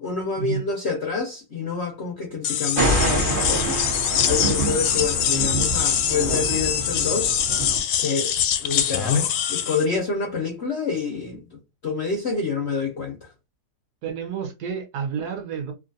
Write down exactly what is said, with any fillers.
uno va viendo hacia atrás y uno va como que criticando al punto de que, bueno, digamos a Red Dead Redemption dos, que literal podría ser una película y tú me dices y yo no me doy cuenta. Tenemos que hablar de